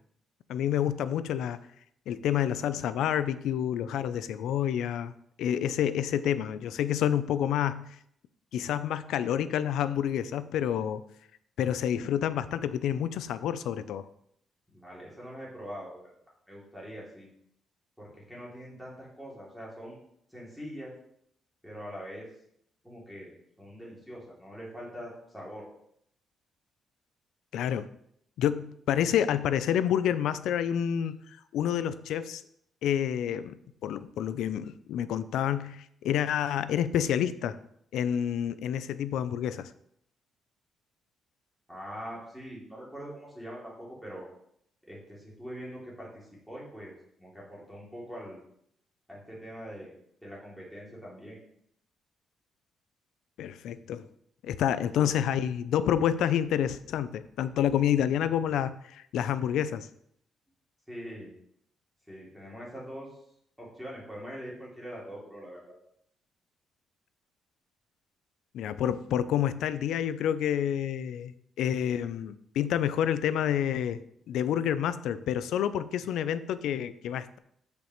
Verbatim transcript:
A mí me gusta mucho la, el tema de la salsa barbecue, los aros de cebolla, e- ese, ese tema. Yo sé que son un poco más, quizás más calóricas las hamburguesas, pero, pero se disfrutan bastante porque tienen mucho sabor sobre todo. Vale, eso no lo he probado, de ¿verdad? Me gustaría, sí, porque es que no tienen tantas cosas, o sea, son sencillas, pero a la vez como que son deliciosas, no le falta sabor. Claro. Yo parece, al parecer en Burger Master hay un, uno de los chefs, eh, por lo, por lo que me contaban, era, era especialista en, en ese tipo de hamburguesas. Ah, sí, no recuerdo cómo se llama tampoco, pero este sí estuve viendo que participó y pues como que aportó un poco al, a este tema de, de la competencia también. Perfecto. Está, entonces hay dos propuestas interesantes, tanto la comida italiana como la- las hamburguesas. Sí, sí, tenemos esas dos opciones, podemos elegir cualquiera de las dos, bro, la verdad. Mira, por, por cómo está el día, yo creo que eh, pinta mejor el tema de, de Burger Master, pero solo porque es un evento que, que va a estar.